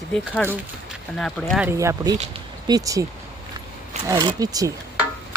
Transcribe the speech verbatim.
દેખાડું. અને આપણે આ રહી આપણી પીછી, આવી પીછી